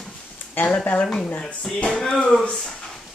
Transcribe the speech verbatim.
Ella Ballerina. Let's see your moves.